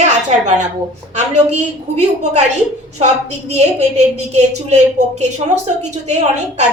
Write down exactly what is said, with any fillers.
আচার বানাবো। আমলকি খুবই উপকারী সব দিক দিয়ে, পেটের দিকে, চুলের পক্ষে, সমস্ত কিছুতে অনেক কাজ